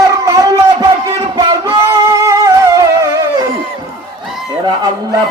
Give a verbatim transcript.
মাওলা পাকের পাগল, এরা আল্লাহ